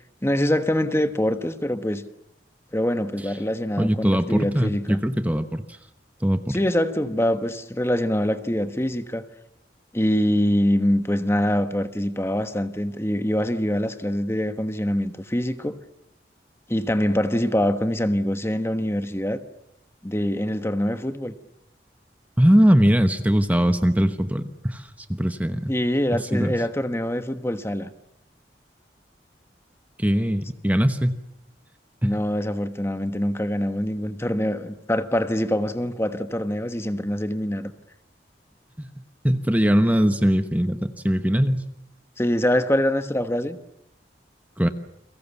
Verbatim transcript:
No es exactamente deportes, pero pues, pero bueno, pues va relacionado Oye, con todo la actividad aporta. Yo física. creo que todo aporta. Todo Sí, aporta. exacto, va pues relacionado a la actividad física y pues nada, participaba bastante, en- i- iba seguido a las clases de acondicionamiento físico y también participaba con mis amigos en la universidad de, en el torneo de fútbol. Ah, mira, sí te gustaba bastante el fútbol. Siempre se Y ha era, sido era así. torneo de fútbol sala. ¿Qué? ¿Y ganaste? No, desafortunadamente nunca ganamos ningún torneo. Par- participamos como en cuatro torneos y siempre nos eliminaron. Pero llegaron a las semifina- semifinales. Sí, ¿sabes cuál era nuestra frase? ¿Cuál?